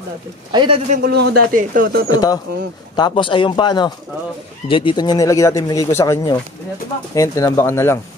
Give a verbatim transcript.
Ayun, dati yung kulungan ko dati. Ito, ito, ito. Ito? Mm. Tapos ayun pa, no? Oo. Jet, dito niya nilagay dati, binigay ko sa kanyo. Ayun, tinambakan na lang.